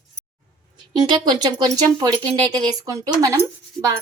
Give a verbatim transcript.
ఇంకా కొంచెం కొంచెం పొడిపిండి అయితే వేసుకుంటూ మనం బాగా